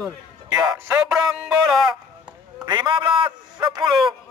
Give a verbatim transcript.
Ya, seberang bola lima belas sepuluh.